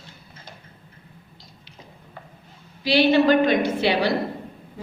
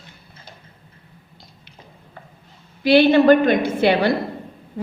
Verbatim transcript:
Page number twenty-seven.